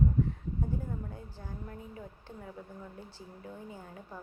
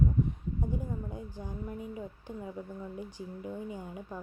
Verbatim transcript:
അതിൽ നമ്മുടെ ജാൻമണീൻ്റെ ഒറ്റ നിർബന്ധം കൊണ്ട് ജിൻഡോയിനെയാണ്